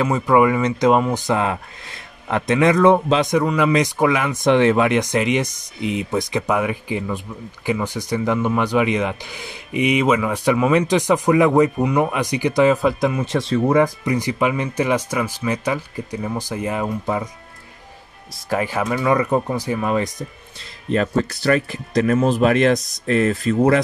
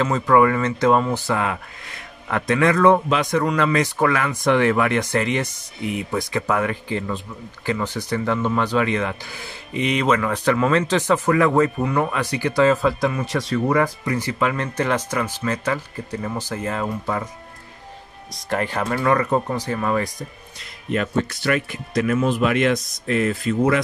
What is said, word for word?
muy probablemente vamos a, a tenerlo. Va a ser una mezcolanza de varias series y pues qué padre que nos, que nos estén dando más variedad. Y bueno, hasta el momento esta fue la Wave uno, así que todavía faltan muchas figuras, principalmente las Transmetal, que tenemos allá un par. Skyhammer, no recuerdo cómo se llamaba este. Y a Quick Strike tenemos varias eh, figuras